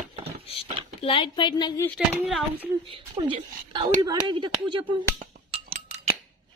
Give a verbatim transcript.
light fight ना starting आउरी आउरी बाड़ा गिटा कूज अपन